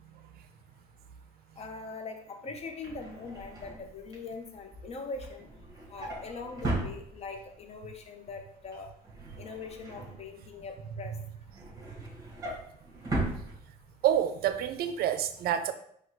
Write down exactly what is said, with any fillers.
Uh, like appreciating the moment that the brilliance and innovation uh, along the way, like innovation that uh, innovation of making a press. Oh, the printing press. That's a